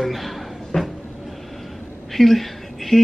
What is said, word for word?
He he